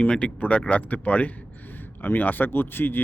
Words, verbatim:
Pneumatic product রাখতে পারে। আমি আশা করছি যে